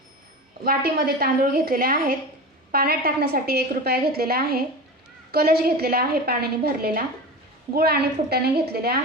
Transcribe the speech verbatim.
वाटीमध्ये तांदूळ घेतलेले आहेत. पाण्यात टाकण्यासाठी एक रुपया घेतलेला आहे. कलश घेतलेला आहे पाण्याने भरलेला. गुळ आणि फुटाणे घेतलेले आहे.